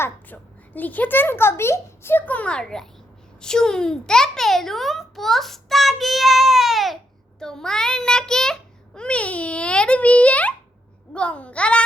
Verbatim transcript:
পাত্র, লিখেছেন কবি সুকুমার রায়। শুনতে পেলুম পোস্তা গিয়ে, তোমার নাকি মেয়ের বিয়ে। গঙ্গার